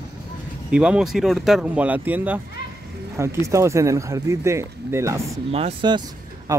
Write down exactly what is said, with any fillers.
Y vamos a ir ahorita rumbo a la tienda. Aquí estamos en el jardín de, de las masas.